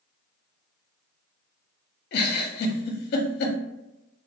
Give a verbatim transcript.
(no speech)